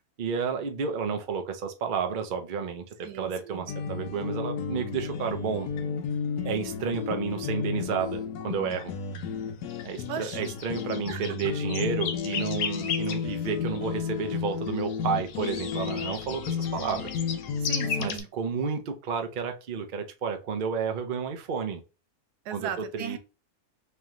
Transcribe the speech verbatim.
E ela e deu ela não falou com essas palavras, obviamente, até porque Sim, ela deve ter sim. uma certa vergonha, mas ela meio que deixou claro: "Bom, é estranho pra mim não ser indenizada quando eu erro. É estra é Oxe. estranho pra mim perder dinheiro e não e não e ver que eu não vou receber de volta do meu pai", por exemplo. Ela não falou com essas palavras, Sim, mas sim. ficou muito claro que era aquilo, que era tipo: "Olha, quando eu erro, eu ganho um iPhone. Quando eu tô Exato, tem tri"